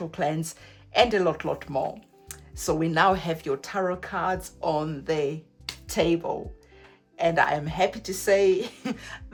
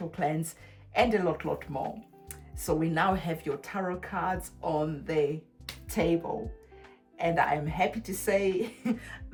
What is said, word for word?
plans, and a lot, lot more. So we now have your tarot cards on the table. And I am happy to say